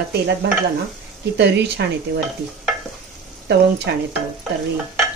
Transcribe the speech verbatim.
तेलात भाजला ना की तरी छान येते, वरती तवंग छान येतो, तरी